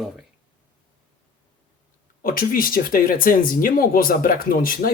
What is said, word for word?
Oczywiście w tej recenzji nie mogło zabraknąć